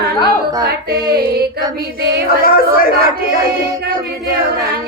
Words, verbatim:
काटे कभी देव तो काटे कभी देवदानी